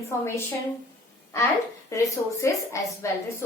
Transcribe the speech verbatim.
information and resources as well.